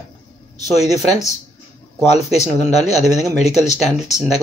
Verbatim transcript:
So ఇది friends qualification ఉండాలి. అదేవిధంగా మెడికల్ స్టాండర్డ్స్ ఇందాక